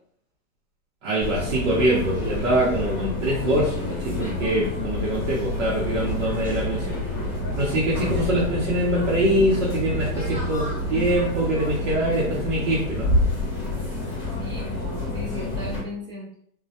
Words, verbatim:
al vacío abierto, así que andaba como con tres bolsos, así porque, como te conté, pues estaba retirándome de la pensión. No sé qué chicos son las pensiones en Valparaíso, que tienen hasta cierto tiempo, que tenés que dar, y después tenés que ir, ¿no?